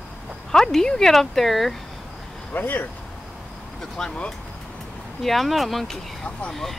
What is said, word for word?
How do you get up there? Right here. You can climb up. Yeah, I'm not a monkey. I'll climb up.